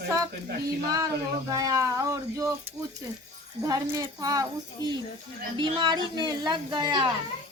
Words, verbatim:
सब बीमार हो गया और जो कुछ घर में था उसकी बीमारी में लग गया।